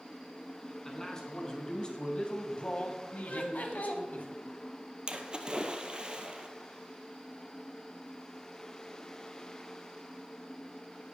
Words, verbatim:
At last one is reduced to a little, raw, bleeding, absolutely.